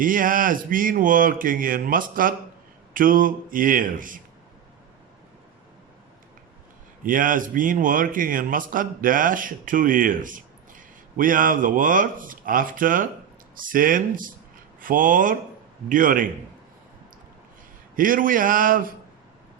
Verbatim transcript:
He has been working in Muscat two years. He has been working in Muscat dash two years. We have the words after, since, for, during. Here we have